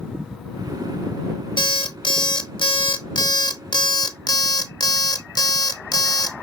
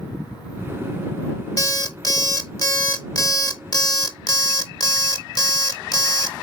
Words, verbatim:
(no speech)